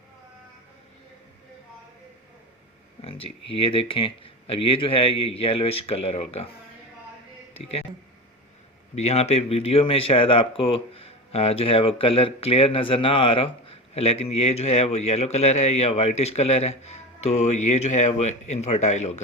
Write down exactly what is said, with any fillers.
हाँ जी, ये देखें अब ये जो है ये येलोइश कलर होगा, ठीक है। यहाँ पे वीडियो में शायद आपको जो है वो कलर क्लियर नज़र ना आ रहा, लेकिन ये जो है वो येलो कलर है या वाइटिश कलर है, तो ये जो है वो इनफर्टाइल होगा।